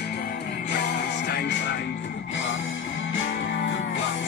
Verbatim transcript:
Stein, Stein,